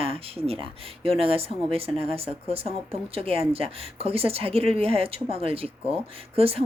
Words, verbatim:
하시니라. 요나가 성읍에서 나가서 그 성읍 동쪽에 앉아 거기서 자기를 위하여 초막을 짓고 그 성